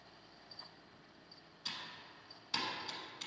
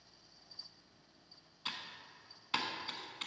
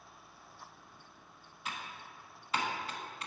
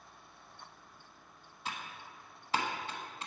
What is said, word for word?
(no speech)